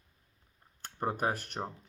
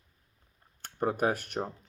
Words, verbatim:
про те, що